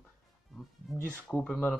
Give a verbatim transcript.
Desculpa, mano.